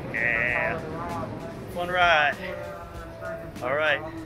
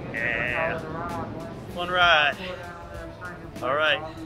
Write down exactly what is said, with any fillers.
Yeah. Fun ride. All right.